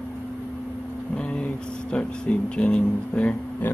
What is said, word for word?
I start to see Jennings there. Yeah.